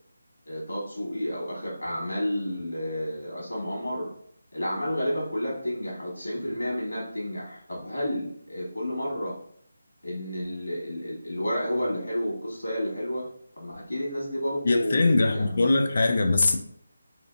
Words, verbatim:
آه، طه دسوقي او اخر اعمال آه، عصام عمر، الاعمال غالبا كلها بتنجح او تسعين في المية منها بتنجح. طب هل آه، كل مره ان ال ال ال الورق هو اللي حلو والقصه هي اللي حلوه؟ طب ما اكيد الناس دي هي برضه بتنجح، مش بقول لك حاجة بس.